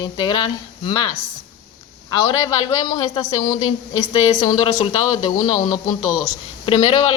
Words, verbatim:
Integral más. Ahora evaluemos esta segunda, este segundo resultado desde uno a uno punto dos. Primero evaluemos